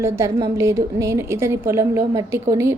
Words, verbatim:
ధర్మం లేదు. నేను ఇతని పొలంలో మట్టి కొని